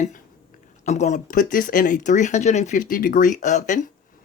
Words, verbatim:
I'm going to put this in a three hundred fifty degree oven.